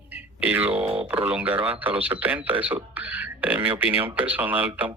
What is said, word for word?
y lo prolongaron hasta los setenta. Eso, en mi opinión personal, tampoco